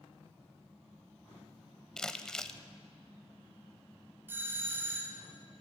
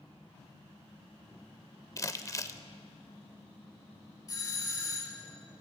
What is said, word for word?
(no speech)